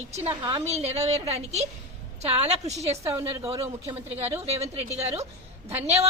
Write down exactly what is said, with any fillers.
ఇచ్చిన హామీలు నెరవేరడానికి చాలా కృషి చేస్తా ఉన్నారు గౌరవ ముఖ్యమంత్రి గారు రేవంత్ రెడ్డి గారు. ధన్యవాదాలు.